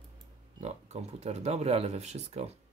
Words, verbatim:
No, komputer dobry, ale we wszystko